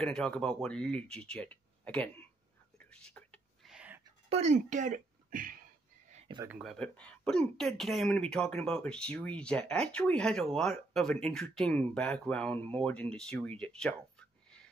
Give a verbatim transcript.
gonna talk about what it is just yet. Again, a little secret. But instead, if I can grab it, but instead today I'm gonna be talking about a series that actually has a lot of an interesting background more than the series itself.